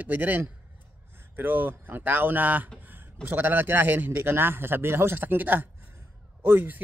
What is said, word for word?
pwede rin. Pero ang tao na gusto ka talaga tirahin, hindi ka na sasabihin na, "Hoy, saksakin kita." Uy,